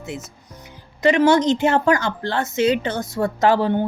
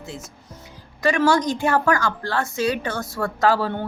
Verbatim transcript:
तर मग इथे आपण आपला सेट स्वतः बनवू